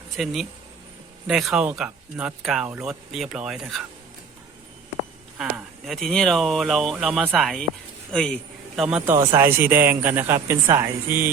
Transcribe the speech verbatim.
เส้นนี้ได้เข้ากับน็อตกาวรถเรียบร้อยนะครับอ่าเดี๋ยวทีนี้เราเราเรามาสายเอ้ยเรามาต่อสายสีแดงกันนะครับเป็นสายที่